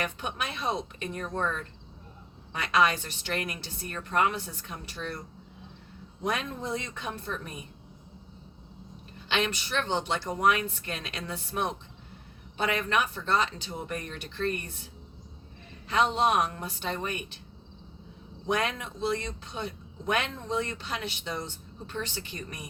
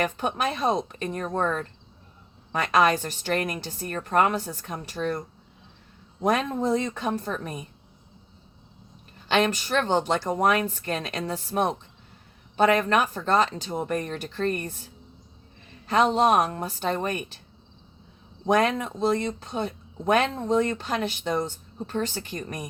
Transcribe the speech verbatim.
I have put my hope in your word. My eyes are straining to see your promises come true. When will you comfort me? I am shriveled like a wineskin in the smoke, but I have not forgotten to obey your decrees. How long must I wait? When will you put, when will you punish those who persecute me?